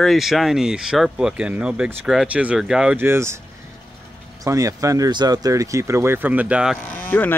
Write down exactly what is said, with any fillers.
Very shiny, sharp looking, no big scratches or gouges. Plenty of fenders out there to keep it away from the dock. Doing nice.